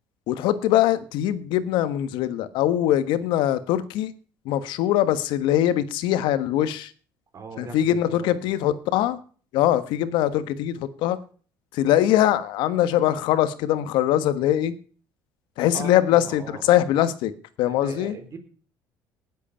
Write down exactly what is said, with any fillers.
وتحط بقى، تجيب جبنه موتزاريلا او جبنه تركي مبشوره، بس اللي هي بتسيح على الوش. اه عشان في جامده جبنه دي. تركيه بتيجي تحطها، اه في جبنه تركي تيجي تحطها تلاقيها عامله شبه الخرز كده، مخرزه، اللي هي ايه، تحس ان هي اه بلاستيك، انت اه بتسيح بلاستيك، فاهم قصدي؟ دي